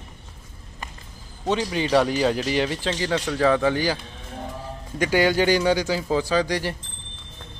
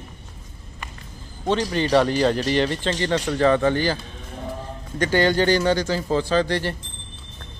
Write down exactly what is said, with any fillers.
पूरी ब्रीड वाली आ जी, भी चंगी नस्ल जात वाली आ। डिटेल जी इन्हों की तुम पूछ सकते जे।